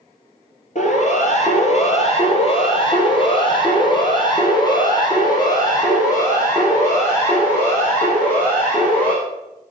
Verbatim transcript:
(no speech)